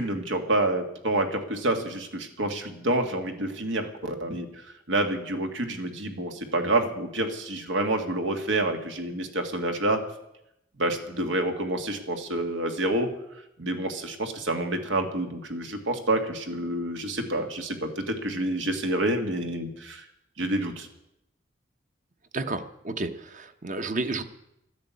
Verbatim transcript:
ne me dure pas tant à cœur que ça. C'est juste que je quand je suis dedans, j'ai envie de le finir, quoi. Mais là, avec du recul, je me dis: «Bon, c'est pas grave. Au pire, si je vraiment je veux le refaire et que j'ai aimé ce personnage-là, bah, je devrais recommencer, je pense, heu, à zéro. Mais bon, ça je pense que ça m'embêterait un peu. Donc je je pense pas que je je sais pas je sais pas. Peut-être que je vais j'essayerai, mais j'ai des doutes. D'accord, OK. Heu, je voulais je